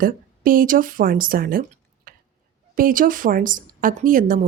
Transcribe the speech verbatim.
അടുത്ത് page of wands ആണ്. Page of wands അഗ്നി എന്ന